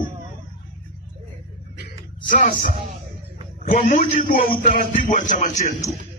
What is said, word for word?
Sasa kwa mujibu wa utaratibu wa chama chetu,